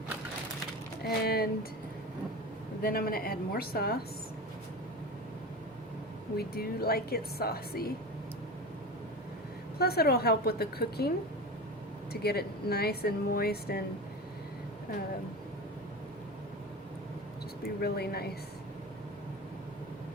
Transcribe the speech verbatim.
And then I'm going to add more sauce. We do like it saucy. Plus it'll help with the cooking to get it nice and moist and um, just be really nice.